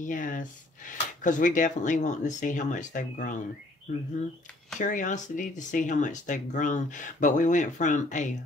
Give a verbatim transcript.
Yes, because we definitely want to see how much they've grown. Mm-hmm. Curiosity to see how much they've grown. But we went from a